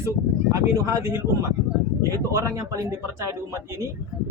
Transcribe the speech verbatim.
aminu hadhil ummah, yaitu orang yang paling dipercaya di umat ini